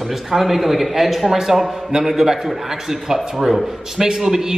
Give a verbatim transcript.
I'm just kind of making like an edge for myself, and then I'm gonna go back through and actually cut through. Just makes it a little bit easier.